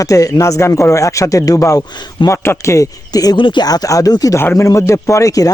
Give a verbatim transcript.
সাথে নাচ গান করো, একসাথে ডুবাও মদ টদ খেয়ে, তো এগুলো কি আদৌ কি ধর্মের মধ্যে পড়ে কিনা